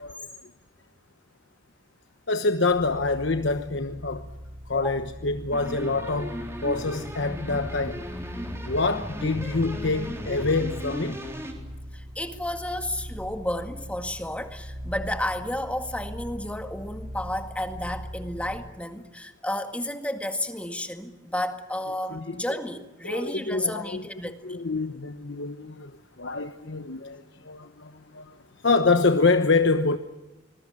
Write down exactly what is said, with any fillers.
Uh, Siddhartha, I read that in uh, college. It was a lot of courses at that time. What did you take away from it? It was a slow burn for sure, but the idea of finding your own path and that enlightenment uh, isn't a destination but a journey really resonated with me. Ah, that's a great way to put